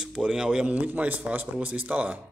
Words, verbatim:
porém a Oi é muito mais fácil para você instalar.